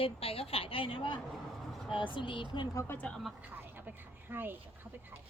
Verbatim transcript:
เล่นไปก็ขายได้นะว่าเออสุรีเพื่อนเขาก็จะเอามาขายเอาไปขายให้เขาไปขาย